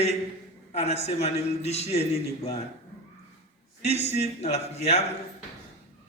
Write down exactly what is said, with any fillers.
Anasema nimrudishie nini bwana? Sisi na rafiki yangu